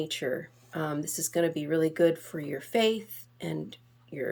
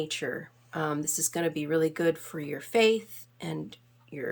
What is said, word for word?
nature. Um, this is going to be really good for your faith and your